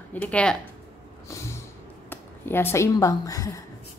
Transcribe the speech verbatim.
Jadi kayak ya seimbang.